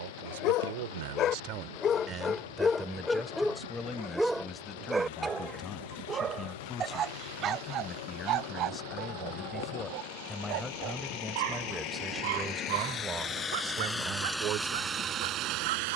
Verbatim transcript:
was what the old man was telling her, and that the majestic swirling mist was the dream of her good time. She came closer, walking with the early grace I had noted before, and my heart pounded against my ribs as she raised one long, slim arm towards me.